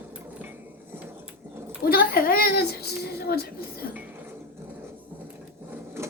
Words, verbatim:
오, 잠깐만요. 잘못했어요.